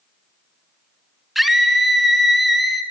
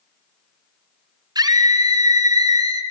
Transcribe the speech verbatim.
(no speech)